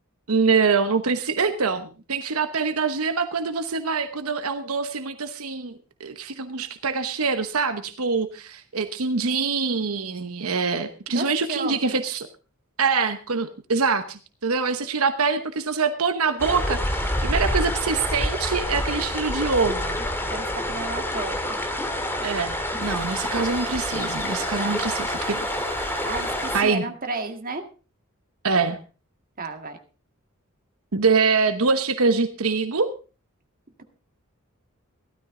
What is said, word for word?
Não, não precisa. Então, tem que tirar a pele da gema quando você vai. Quando é um doce muito assim, eh, que fica com que pega cheiro, sabe? Tipo, é, quindim, é, principalmente o quindim, que é Docinho. feito. só- É, quando, exato, entendeu? Aí você tira a pele, porque senão você vai pôr na boca. A primeira coisa que você sente é aquele cheiro de ovo. Aí você fica comendo no corpo. É, não, nesse caso não precisa. Nesse caso não precisa. Porque Mas que se eram aí, três, né? é, Tá, vai. de- duas xícaras de trigo.